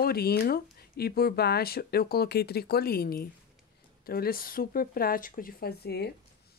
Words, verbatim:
Taurino e por baixo eu coloquei tricoline. Então, ele é super prático de fazer.